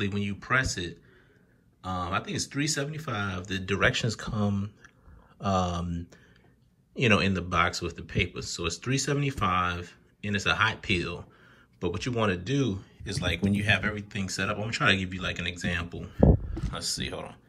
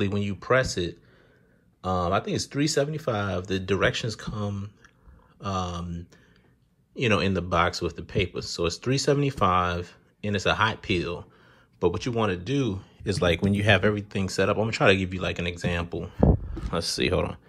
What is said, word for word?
when you press it, um, I think it's three seventy-five. The directions come, um, you know, in the box with the paper. So it's three seventy-five, and it's a hot peel. But what you want to do is, like, when you have everything set up, I'm gonna try to give you like an example. Let's see, hold on.